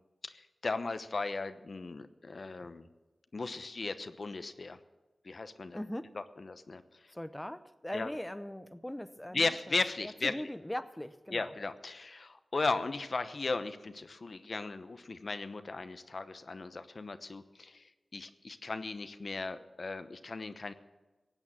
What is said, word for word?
Damals war ja 'n ähm, musstest du ja zur Bundeswehr. Wie heißt man das? Wie Mhm. sagt man das, ne? Soldat? Äh, Ja. ne, ähm, Bundes äh, wie heißt Wehrpf das? Ja, Wehrpflicht, Wehrpflicht. Zivildi Wehrpflicht, Ja, genau. genau. Oh ja, und ich war hier und ich bin zur Schule gegangen, dann ruft mich meine Mutter eines Tages an und sagt: „Hör mal zu, ich ich kann die nicht mehr äh, ich kann denen keine“